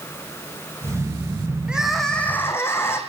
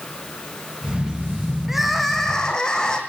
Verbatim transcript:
(no speech)